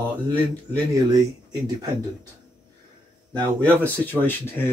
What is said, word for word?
are lin linearly independent. Now we have a situation here